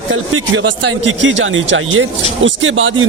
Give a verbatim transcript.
वैकल्पिक व्यवस्था इनकी की जानी चाहिए, उसके बाद ही